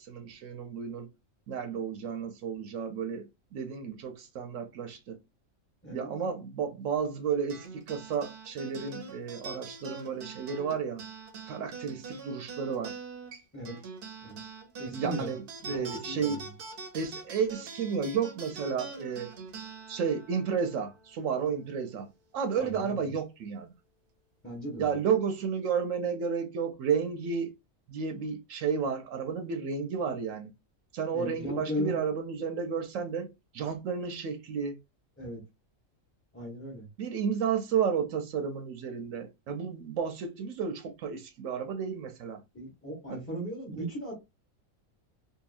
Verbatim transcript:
şuyunun buyunun nerede olacağı, nasıl olacağı böyle dediğin gibi çok standartlaştı. Evet. Ya ama ba- bazı böyle eski kasa şeylerin, e, araçların böyle şeyleri var ya, karakteristik duruşları var. Evet. Evet. Yani e, şey es, eski diyor, yok mesela e, şey Impreza, Subaru Impreza. Abi öyle bir araba yok dünyada. Bence de. Ya logosunu görmene gerek yok. Rengi diye bir şey var. Arabanın bir rengi var yani. Sen o evet, rengi başka bir arabanın üzerinde görsen de jantlarının şekli. Evet. Aynen öyle. Bir imzası var o tasarımın üzerinde. Ya bu bahsettiğimiz öyle çok da eski bir araba değil mesela. E, o Alfa Romeo'nun bütün